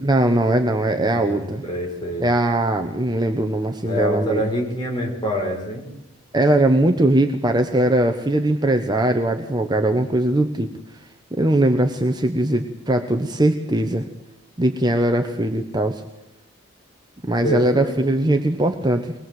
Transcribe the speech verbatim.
Não, não é não, é, é a outra. Sei, É sei. a. Não lembro o nome assim É, a dela outra era mesmo. riquinha mesmo, parece, hein? Ela era muito rica, parece que ela era filha de empresário, advogado, alguma coisa do tipo. Eu não lembro assim, não sei dizer pra toda certeza de quem ela era filha e tal. Mas Sei, ela era sei. filha de gente importante.